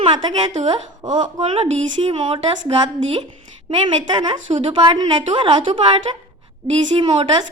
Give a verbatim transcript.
මතක ඇතුව ඕගොල්ලෝ D C motors ගද්දී මේ මෙතන සුදු පාට නැතුව රතු පාට D C motors